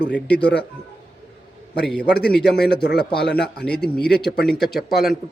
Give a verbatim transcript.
రెడ్డి దొర మరి ఎవరిది నిజమైన దొరల పాలన అనేది మీరే చెప్పండి. ఇంకా చెప్పాలనుకుంటే